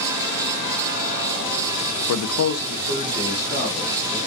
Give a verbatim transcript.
For the close of the third day's travel,